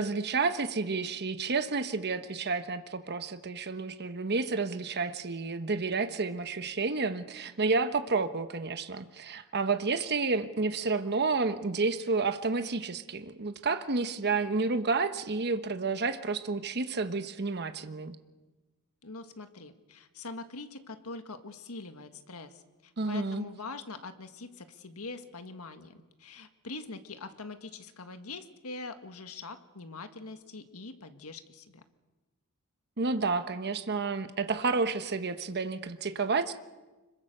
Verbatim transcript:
различать эти вещи и честно себе отвечать на этот вопрос. Это еще нужно уметь различать и доверять своим ощущениям. Но я попробую, конечно. А вот если я все равно действую автоматически, вот как мне себя не ругать и продолжать просто учиться быть внимательной? Но смотри, самокритика только усиливает стресс, Мгм. поэтому важно относиться к себе с пониманием. Признаки автоматического действия уже шаг к внимательности и поддержки себя. Ну да, конечно, это хороший совет себя не критиковать,